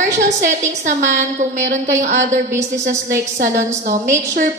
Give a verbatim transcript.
Commercial settings naman, kung meron kayong other businesses like salons, no, make sure